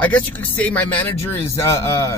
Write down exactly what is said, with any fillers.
I guess you could say my manager is uh, uh,